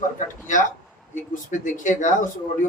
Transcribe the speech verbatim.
पर कट किया, एक उस पे देखिएगा, उस ऑडियो